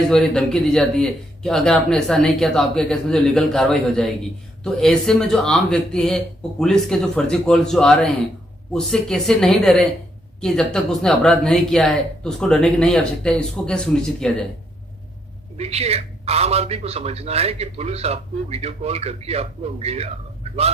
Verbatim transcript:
इस बार धमकी दी जाती है कि अगर आपने ऐसा नहीं किया तो आपके केस में जो लीगल कार्रवाई हो जाएगी। तो ऐसे में जो आम व्यक्ति है वो पुलिस के जो फर्जी कॉल्स जो आ रहे हैं उससे कैसे नहीं डरे कि जब तक उसने अपराध नहीं किया है तो उसको डरने की नहीं आवश्यकता है, इसको कैसे सुनिश्चित किया जाए? देखिए, आम आदमी को समझना है कि पुलिस आपको वीडियो कॉल करके आपको एडवांस